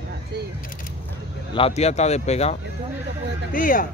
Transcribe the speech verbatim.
Sí. La tía está despegada. Tía.